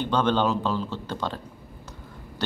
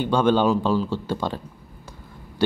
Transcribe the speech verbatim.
ঠিকভাবে লালন পালন করতে পারেন। তো